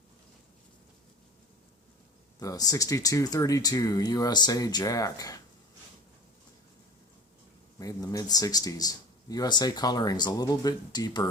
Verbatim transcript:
The sixty-two thirty-two U S A Jack. Made in the mid sixties. U S A coloring's a little bit deeper